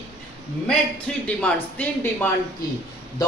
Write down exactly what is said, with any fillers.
met three demands, तीन demand की, the